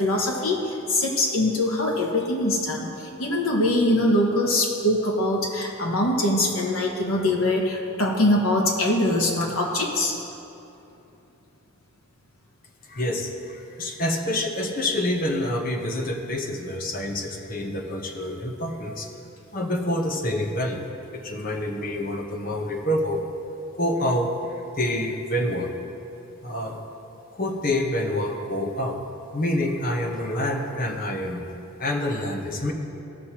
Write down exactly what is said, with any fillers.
Philosophy seeps into how everything is done. Even the way you know locals spoke about uh, mountains felt like you know they were talking about elders, not objects. Yes, especially, especially when uh, we visited places where science explained the cultural importance uh, before the scenic value. It reminded me one of the Maori proverb, ko au te venua, uh, ko te venua ko au, meaning I am the land and I am, and the land is me.